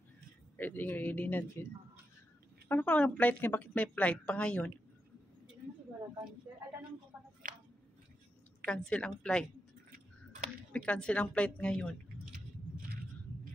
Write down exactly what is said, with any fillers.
Ready, ready na din. Ano ko ang flight niya? Bakit may flight pa ngayon? Cancel ang flight. May cancel ang flight ngayon.